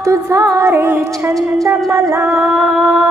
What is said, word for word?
तुझा रे छंद मला।